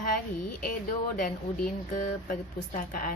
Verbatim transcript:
Hari Edo dan Udin ke perpustakaan